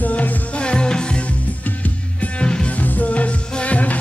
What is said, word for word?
Suspense.